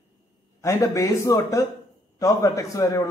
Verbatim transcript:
അതിന്റെ ബേസ് തൊട്ട് top vertex വരെയുള്ള